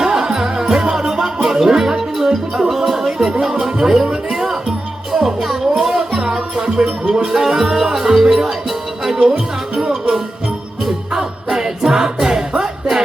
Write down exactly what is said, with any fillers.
ไม่พอดูบ้างพอดูรักจังเลยคุณจูเสร็จแล้ววันนี้โอ้โหตามกันเป็นพวนเลยนะตามไปด้วยไอ้หนูตามช่วงลงเอ้าแต่ช้าแต่